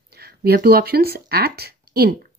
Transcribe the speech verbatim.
We have two options, at, in.